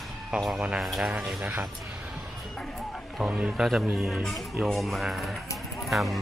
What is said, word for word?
ภาวนาได้นะครับตรงนี้ก็จะมีโยมมานำ